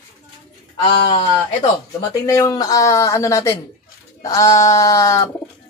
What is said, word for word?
Ah, uh, eto, dumating na yung uh, ano natin. Ah, uh,